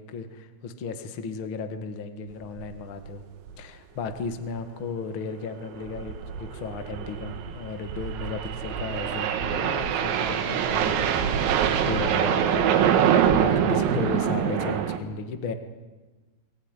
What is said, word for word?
उसकी एसेसरीज़ वगैरह भी मिल जाएंगी अगर ऑनलाइन मंगाते हो। बाकी इसमें आपको रेयर कैमरा मिलेगा एक एक सौ आठ एम पी का और दो मेगा पिक्सल का डिस्प्ले सामने मिलेगी। बैक